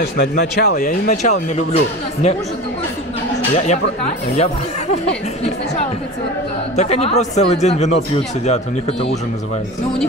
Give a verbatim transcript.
Начало, я не начало не люблю. Мне... Я, я, про... я... Так они просто целый день вино пьют, сидят, у них это ужин называется.